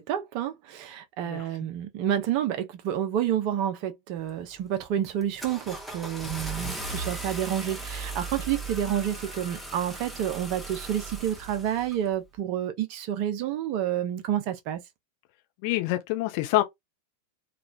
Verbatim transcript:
Top, hein. Merci. Hem, maintenant, bah, écoute, voy voyons voir, en fait, heu, si on peut pas trouver une solution pour que, mmh, tu sois pas dérangé. Alors quand tu dis que tu es dérangé, c'est que, mmh, en fait, heu, on va te solliciter au travail, heu, pour, heu, X raison? Hem, comment ça se passe? Oui, exactement, c'est ça.